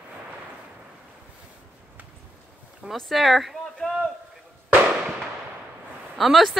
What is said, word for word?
Almost there. Almost there.